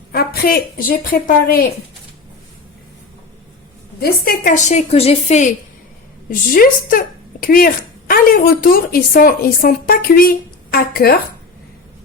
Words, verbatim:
Après, j'ai préparé des steaks hachés que j'ai fait juste cuire aller-retour. Ils sont, ils sont pas cuits à cœur.